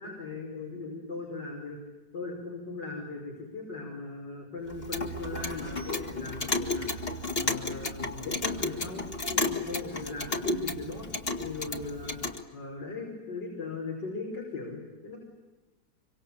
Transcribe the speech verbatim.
thì ví dụ như tôi làm thì tôi không không làm thì, thì trực tiếp làm phân phân online mà tôi chỉ làm hỗ trợ từ sau là tôi chỉ đó rồi đấy leader thì training các kiểu